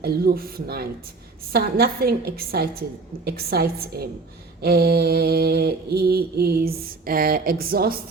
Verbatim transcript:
aloof knight. So nothing excited excites him. Uh, he is uh, exhausted